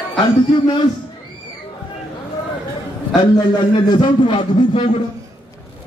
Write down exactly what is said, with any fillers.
And did you miss? And the Zantu are the people.